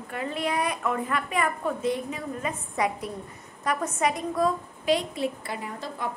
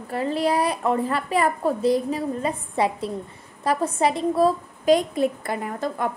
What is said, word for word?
कर लिया है और यहाँ पे आपको देखने को मिल रहा है सेटिंग। तो आपको सेटिंग को पे क्लिक करना है, मतलब